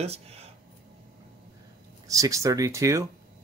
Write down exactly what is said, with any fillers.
six thirty-two